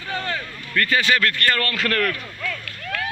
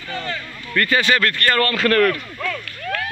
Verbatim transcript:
Bitese bitki yarvan kınavıp.